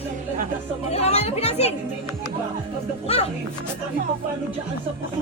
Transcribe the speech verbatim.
Ini mamanya pinasin. Ah.